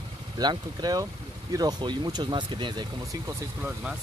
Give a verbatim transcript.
blanco creo, y rojo, y muchos más que tienes ahí, como cinco o seis colores más.